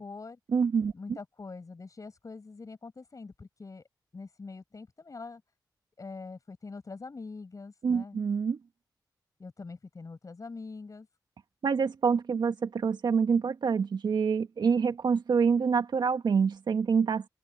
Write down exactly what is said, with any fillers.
impor Uhum. muita coisa, deixei as coisas irem acontecendo, porque nesse meio tempo também ela, eh, foi tendo outras amigas, né. Uhum. Eu também fui tendo outras amigas. Mas esse ponto que você trouxe é muito importante, de ir reconstruindo naturalmente, sem tentar